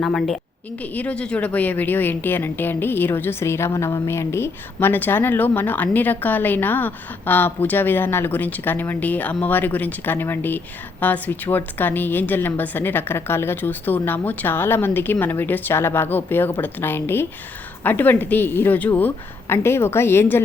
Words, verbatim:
నమండి. ఇంకా ఈరోజు చూడబోయే వీడియో ఏంటి అని అంటే అండి, ఈరోజు శ్రీరామనవమి అండి. మన ఛానల్లో మనం అన్ని రకాలైన పూజా విధానాల గురించి కానివ్వండి, అమ్మవారి గురించి కానివ్వండి, స్విచ్ వర్డ్స్ కానీ, ఏంజల్ నెంబర్స్ అని రకరకాలుగా చూస్తూ ఉన్నాము. చాలామందికి మన వీడియోస్ చాలా బాగా ఉపయోగపడుతున్నాయండి. అటువంటిది ఈరోజు అంటే ఒక ఏంజల్